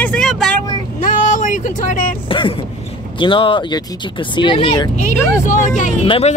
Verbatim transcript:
say a bad word? No, are you retarded? You know, your teacher could see You're it like here. eighty years old, yeah. Remember